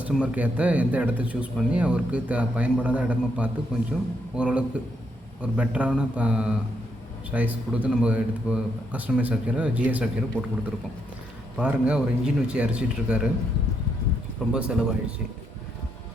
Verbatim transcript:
கஸ்டமருக்கு ஏற்ற எந்த இடத்த சூஸ் பண்ணி அவருக்கு த பயன்படாத இடமா பார்த்து கொஞ்சம் ஓரளவுக்கு ஒரு பெட்டரான ப சாய்ஸ் கொடுத்து நம்ம எடுத்து கஸ்டமைஸ் ஸ்ட்ரக்சரை ஜிஎஸ் ஸ்ட்ரக்சரை போட்டு கொடுத்துருக்கோம். பாருங்கள், ஒரு இன்ஜின் வச்சு அரைச்சிட்ருக்காரு, ரொம்ப செலவாகிடுச்சு.